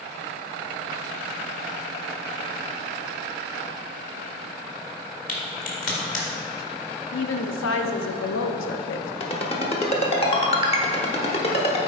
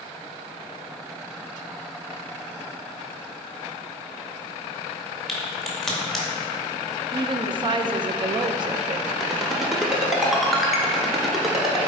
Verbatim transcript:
Even the sizes of the lobes are different.